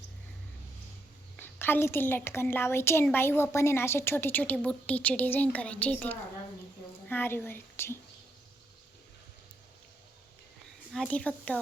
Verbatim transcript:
खाली ती लटकन लावायची आणि बाई व पण आहे ना अशा छोटी छोटी बुट्टीची डिझाईन करायची ती आरी वर्कची. आधी फक्त